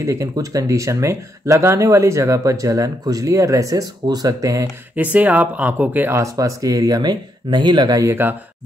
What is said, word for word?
लेकिन कुछ कंडीशन में लगाने वाली जगह पर जलन, खुजली या रैशेस हो सकते हैं। इसे आप आंखों के आसपास के एरिया में नहीं लगाइएगा।